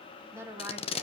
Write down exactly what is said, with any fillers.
that arrived